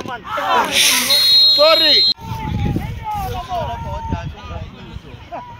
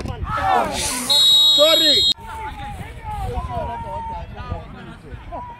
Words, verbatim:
Sorry.